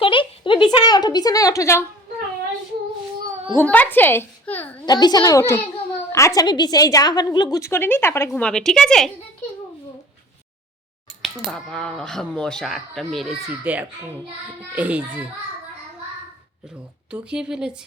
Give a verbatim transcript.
করি, তুমি বিছানায় ওঠো, বিছানায় ওঠো, যাও। ঘুম পাচ্ছে? তা বিছানায় ওঠো। আচ্ছা আমি এই জামা প্যান্টগুলো গুছ করে নিই, তারপরে ঘুমাবে, ঠিক আছে? বাবা মশা একটা মেরেছি, দেখো এই যে রক্ত খেয়ে ফেলেছে।